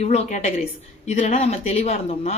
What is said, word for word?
இவ்வளோ கேட்டகரிஸ். இதுலலாம் நம்ம தெளிவாக இருந்தோம்னா